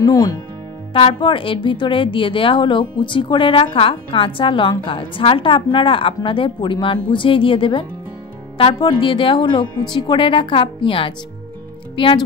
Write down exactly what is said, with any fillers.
নুন, তারপর এর ভিতরে দিয়ে দেওয়া হলো কুচি করে রাখা কাঁচা লঙ্কা, ঝালটা আপনারা আপনাদের পরিমাণ বুঝেই দিয়ে দেবেন। তারপর দিয়ে দেওয়া হলো কুচি করে রাখা পেঁয়াজ, পেঁয়াজ